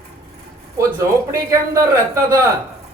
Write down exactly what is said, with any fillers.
वो झोपड़ी के अंदर रहता था,